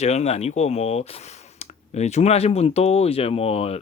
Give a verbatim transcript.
저는 아니고 뭐 주문하신 분도 이제 뭐